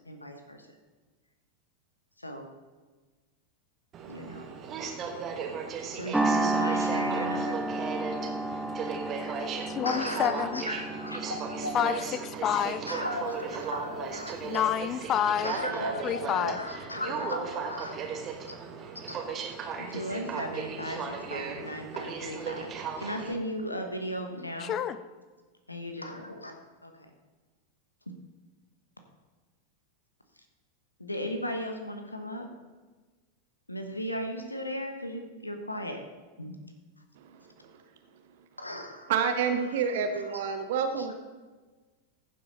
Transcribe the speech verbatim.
and vice versa. So, please note that emergency exits on this sector located during evacuation. one seven five six five nine five three five. You will find a copy of the safety information card and SIM card getting in front of you. Please let it carefully. Can I send you a video now? Sure. And you just okay. Did anybody else want to come up? Miss V, are you still there? Cause you you're quiet. I am here, everyone. Welcome.